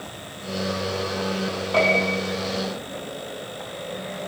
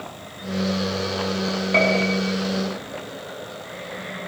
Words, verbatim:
(no speech)